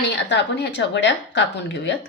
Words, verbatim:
आणि आता आपण ह्याच्या वड्या कापून घेऊयात.